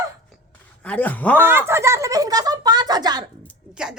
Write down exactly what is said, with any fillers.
अरे हाँ पाँच हजार ले इनका सब पाँच हजार